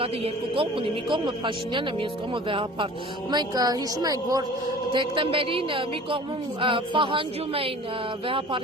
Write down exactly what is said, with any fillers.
ადი երկու կողմունի, մի կողմը Փաշինյանը, մյուս կողմը Վեհապար։ Մենք հիշում ենք, որ դեկտեմբերին մի կողմում պահանջում էին Վեհապարի